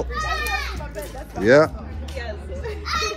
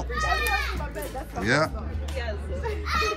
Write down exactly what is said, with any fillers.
Yeah.